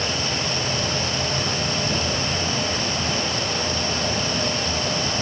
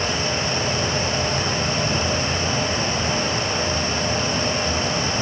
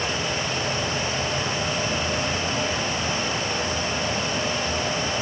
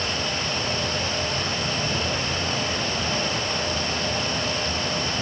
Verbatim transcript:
(no speech)